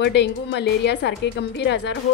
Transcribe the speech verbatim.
व dengue malaria सारखे गंभीर आजार होत